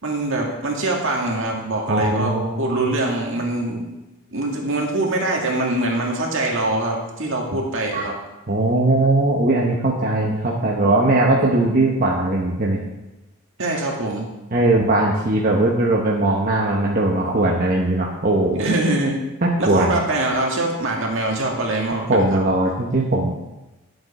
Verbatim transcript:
มันแบบมันเชื่อฟังครับบอกอ๋ออะไรก็พูดรู้เรื่องมันมันมันพูดไม่ได้แต่มันเหมือนมันเข้าใจเราครับที่เราพูดไปครับโอ้อุ้ยอันนี้เข้าใจเข้าใจแบบว่าแมวก็จะดูดื้อกว่าอะไรอย่างเงี้ยใช่ไหมใช่ครับผม เออบางทีแบบเว้ยเราไปมองหน้ามันมันโดนมาข่วนอะไรอย่างเงี้ยเนาะโอ้น่า แล้วกลัว คนปากแปลครับชอบหมากับแมวชอบอะไรมากกผมว่ากันครับเราที่ที่ผม